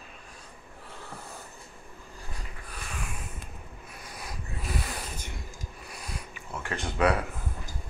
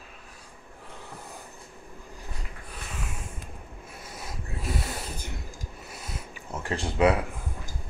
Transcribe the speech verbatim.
Oh, kitchen's bad?